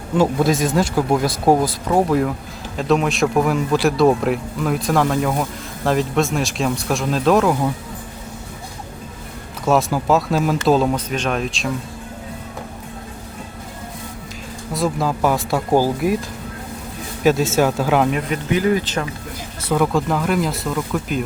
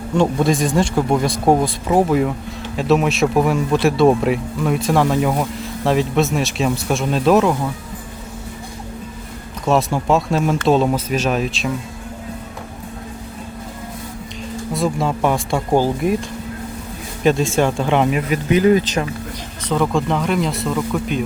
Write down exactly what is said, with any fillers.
Ну, буде зі знижкою, обов'язково спробую. Я думаю, що повинен бути добрий. Ну і ціна на нього навіть без знижки, я вам скажу, недорого. Класно пахне ментолом освіжаючим. Зубна паста Colgate. п'ятдесят грамів відбілююча. сорок одна гривня сорок копійок.